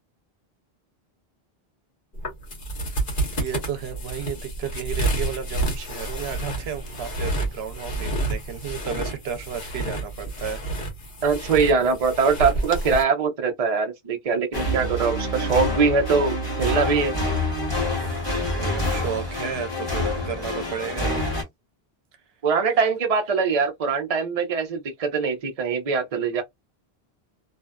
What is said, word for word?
ये तो है भाई, ये दिक्कत यही रहती है, मतलब जब हम शहरों में आ जाते हैं काफी ऐसे ग्राउंड वहाँ पे देखें नहीं, तब ऐसे टर्फ वर्फ ही जाना पड़ता है। टर्फ ही जाना पड़ता है, और टर्फ का किराया बहुत रहता है यार, इसलिए क्या, लेकिन क्या करो, उसका शौक भी है तो खेलना भी है। शौक है तो फिर करना तो पड़ेगा ही। पुराने टाइम की बात अलग है यार, पुराने टाइम में क्या ऐसी दिक्कतें नहीं थी, कहीं भी आप चले जा।